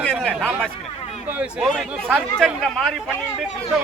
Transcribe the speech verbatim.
நான் ஒரு சர்ச்சை இந்த மாதிரி பண்ணிட்டு